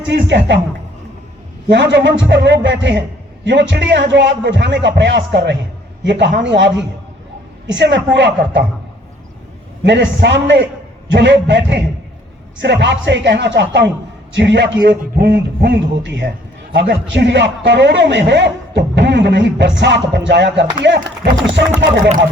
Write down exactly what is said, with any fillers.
चीज कहता हूं, यहां जो मंच पर लोग बैठे हैं, ये वो चिड़िया हैं जो आग बुझाने का प्रयास कर रहे हैं। ये कहानी आधी है, इसे मैं पूरा करता हूं। मेरे सामने जो लोग बैठे हैं, सिर्फ आपसे ही कहना चाहता हूं, चिड़िया की एक बूंद बूंद होती है। अगर चिड़िया करोड़ों में हो तो बूंद नहीं बरसात बन जाया करती है। बस उस संख्या को बढ़ा